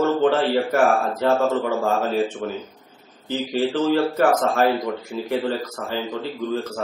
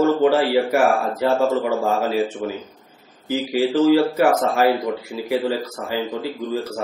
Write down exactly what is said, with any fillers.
కూడా ఈ యొక్క అధ్యాపకులు కూడా బాగా నేర్చుకుని ఈ కేతువు యొక్క సహాయంతో శనికేతువుల యొక్క సహాయంతో గురువు యొక్క